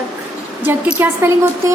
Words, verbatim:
जग के क्या स्पेलिंग होते हैं?